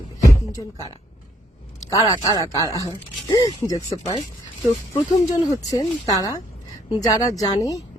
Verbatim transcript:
তিনজন কারা কারা কারা কারা জোকস অ্যাপার্ট। তো প্রথমজন হচ্ছেন তারা যারা জানে